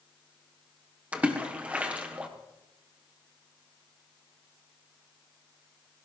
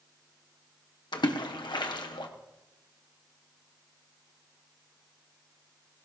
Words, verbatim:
(no speech)